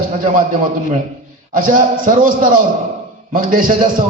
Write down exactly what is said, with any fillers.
शासनाच्या माध्यमातून मिळेल. अशा सर्व स्तरावर मग देशाच्या